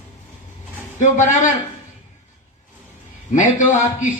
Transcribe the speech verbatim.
तो बराबर मैं तो आपकी